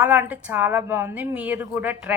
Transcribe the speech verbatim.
చాలా అంటే చాలా బాగుంది. మీరు కూడా ట్రై